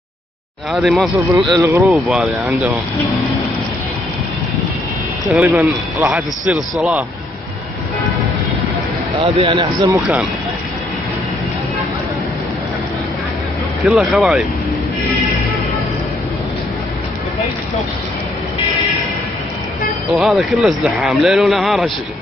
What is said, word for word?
هذه منصب الغروب هذه عندهم تقريبا راح تصير الصلاة. هذه يعني أحسن مكان، كلها خرايط. وهذا كله ازدحام ليل ونهار هالشكل.